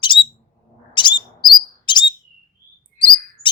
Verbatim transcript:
(no speech)